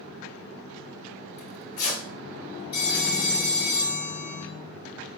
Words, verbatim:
(no speech)